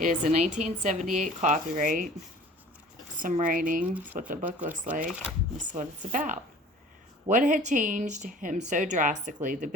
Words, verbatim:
It is a nineteen seventy-eight copyright. Some writing. That's what the book looks like. This is what it's about. What had changed him so drastically? The